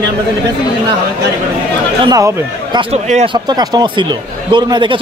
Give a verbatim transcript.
না হবে কাস্টমার এই সপ্তাহে কাস্টমার ছিল গরু না দেখে